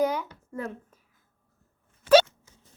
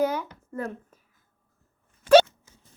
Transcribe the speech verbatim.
başlayalım.